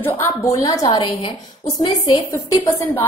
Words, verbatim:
जो आप बोलना चाह रहे हैं उसमें से फिफ्टी परसेंट बात